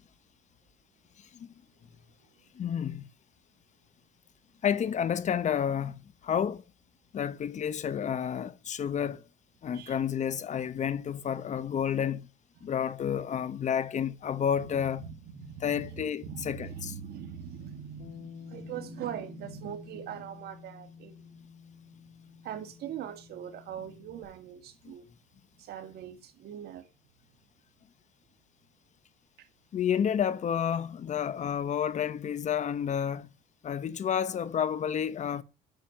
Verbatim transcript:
Hmm. I think understand uh, how the quickly sugar, uh, sugar uh, crumbs I went to for a golden brought to uh, black in about uh, thirty seconds. It was quite the smoky aroma that it. I'm still not sure how you managed to salvage dinner. We ended up uh, the uh, overdrive pizza and uh, uh, which was uh, probably uh,